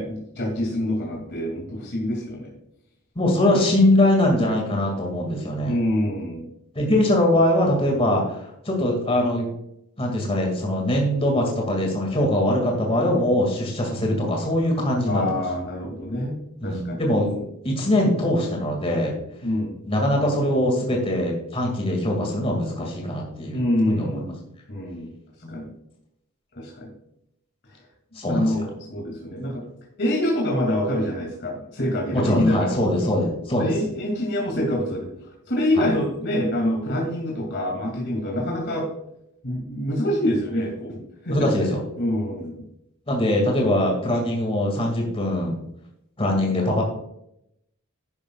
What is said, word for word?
ジャッジするのかなって本当不思議ですよね。もうそれは信頼なんじゃないかなと思うんですよね。うん、で経営者の場合は例えばちょっとあのなんていうんですかね、その年度末とかでその評価が悪かった場合はもう出社させるとかそういう感じになってます。ああ、なるほどね。うん、確かに。でもいちねん通してなのでうん、なかなかそれを全て短期で評価するのは難しいかなっていううふうに思いん、ます。うん、確かに。確かに。そうなんですよ。あの、そうですよね。なんか、営業とかまだわかるじゃないですか。成果上げればいいもちろん、はい、んだけど、そうです、そうです、そうです。エンエンジニアも成果物だけど、それ以外はい。のね、あの、プランニングとかマーケティングとか、なかなかむ難しいですよね。こ難しいですよ。う。うん。なんで、例えば、プランニングもさんじゅっぷん、プランニングでパパ